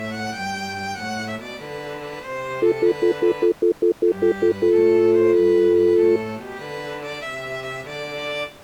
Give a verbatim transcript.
(no speech)